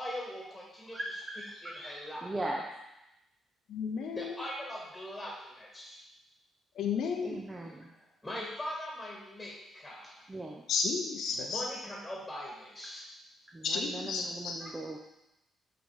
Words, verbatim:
Fire will continue to speak in her life. Yes. Amen. The oil of gladness. Amen. Amen. My Father, my Maker. Yes. Jesus. Money cannot buy this. Jesus.